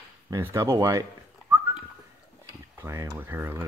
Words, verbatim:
Miss Double White. She's playing with her a little.